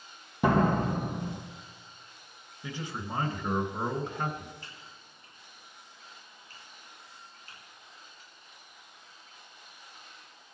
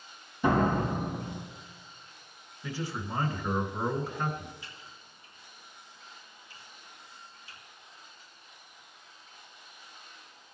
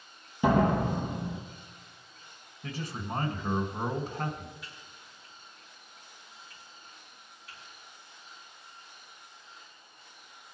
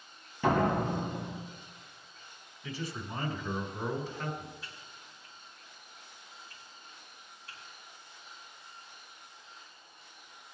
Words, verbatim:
It just reminded her of her old happiness.